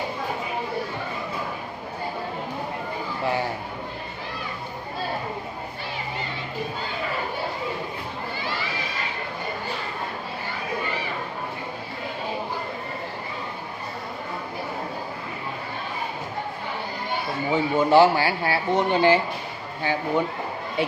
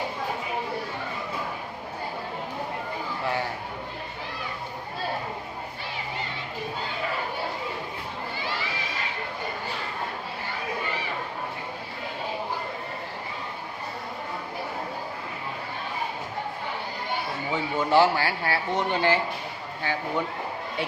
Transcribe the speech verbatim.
ba mùi buồn đó mà ăn hạ buôn rồi nè, hạ buôn